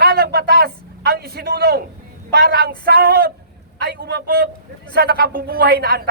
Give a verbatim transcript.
Alang batas ang isinulong para ang sahod ay umabot sa nakabubuhay na antas.